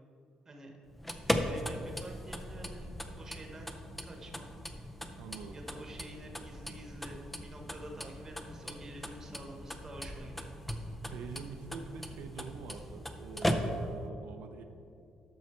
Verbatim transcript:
Hani bir fark yerine hani o şeyden kaçma. Anladım. Ya da o şeyin hep gizli gizli bir noktada takip etmesi, o gerilimi sağlaması daha hoşuma gidiyor. Age'in bir şey durumu vardı.